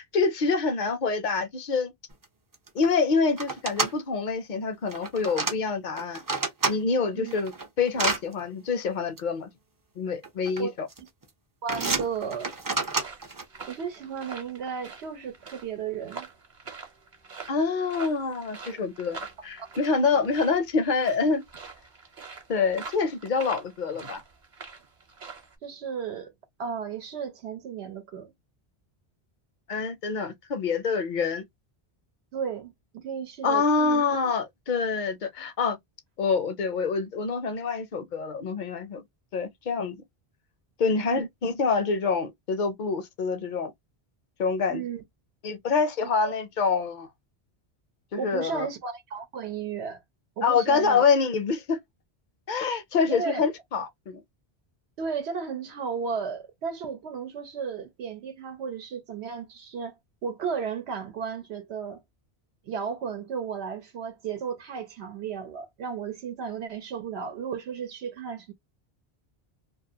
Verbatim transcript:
这个其实很难回答，就是因为因为就是感觉不同类型它可能会有不一样的答案。你你有就是非常喜欢你最喜欢的歌吗？唯唯一一首。我的我最喜欢的应该就是特别的人啊，这首歌没想到没想到喜欢，嗯，对，这也是比较老的歌了吧？这是呃也是前几年的歌。哎，等等，特别的人。对，你可以试着。啊，对对，哦，我我对我我我弄成另外一首歌了，弄成另外一首，对，这样子。对，你还是挺喜欢这种节奏布鲁斯的这种这种感觉，嗯、你不太喜欢那种，就是。我不是很喜欢摇滚音乐。啊，我刚想问你，你不是？确实是很吵，嗯。对，真的很吵。我，但是我不能说是贬低它或者是怎么样，只是我个人感官觉得，摇滚对我来说节奏太强烈了，让我的心脏有点受不了。如果说是去看什么